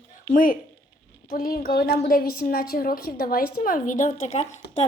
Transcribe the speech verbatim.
Ми, Полін, коли нам буде вісімнадцять років, давай знімемо відео таке.